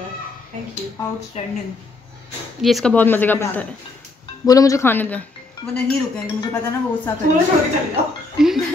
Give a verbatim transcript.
Thank you, outstanding. ये इसका बहुत मजे का बनता है। बोलो मुझे खाने दें। वो नहीं रुकेंगे, मुझे पता ना वो गुस्सा करेंगे।